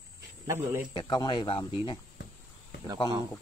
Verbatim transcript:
Nắp ngược lên. Cái cong này vào một tí này. Cong